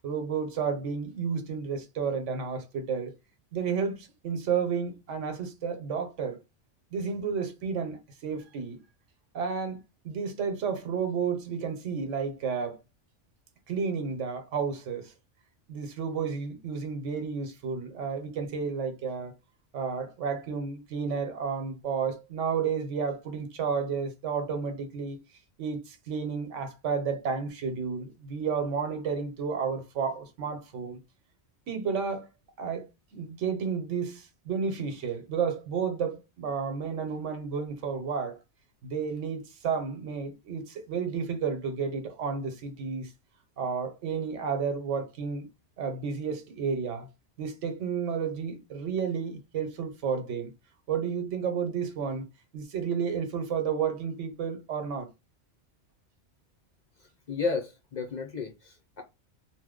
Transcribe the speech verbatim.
Robots are being used in restaurant and hospital. That helps in serving and assist the doctor. This improves the speed and safety. And these types of robots we can see like uh, cleaning the houses. This robot is u- using very useful. Uh, we can say like a, uh vacuum cleaner on pause. Nowadays we are putting charges. The automatically it's cleaning as per the time schedule. We are monitoring through our pho- smartphone. People are uh, getting this beneficial because both the uh, men and women going for work, they need some maid. It's very difficult to get it on the cities or any other working uh, busiest area. This technology really helpful for them. What do you think about this one? Is it really helpful for the working people or not? Yes, definitely.